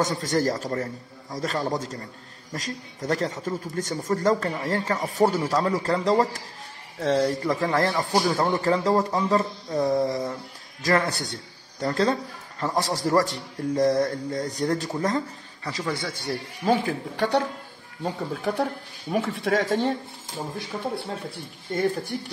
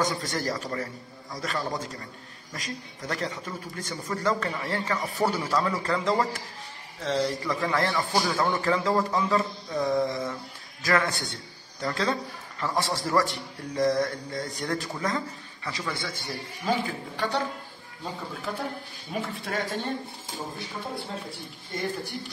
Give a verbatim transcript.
فيزيائي يعتبر يعني او داخل على بادي كمان ماشي. فده كده هتحط له تو بليتس. المفروض لو كان العيان كان افورد انه يتعمل له الكلام دوت آه لو كان العيان افورد انه يتعمل له الكلام دوت اندر آه جنرال انستيزيا تمام كده. هنقصقص دلوقتي الزيادات دي كلها هنشوفها دلوقتي ازاي. ممكن بالكتر ممكن بالكتر وممكن في طريقه ثانيه لو مفيش كتر اسمها الفتيج. ايه هي الفتيج؟